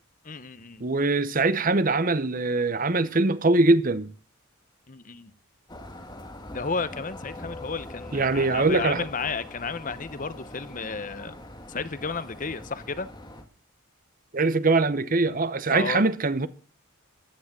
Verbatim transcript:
م- م- م. وسعيد حامد عمل آه، عمل فيلم قوي جدا. م- م. ده هو كمان سعيد حامد هو اللي كان يعني اقول عامل لك عامل على معاه، كان عامل مع هنيدي برضه فيلم آه، صعيدي في الجامعه الامريكيه، صح كده؟ يعني في الجامعه الامريكيه اه اه سعيد اه. حامد كان